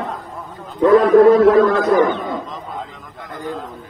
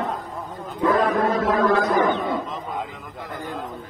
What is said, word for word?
Tolong turun dari motor.